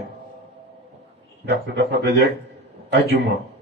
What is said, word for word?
ndax dafa dajeeg ajjuma